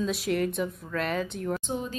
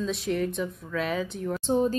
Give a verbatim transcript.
in the shades of red. You are so the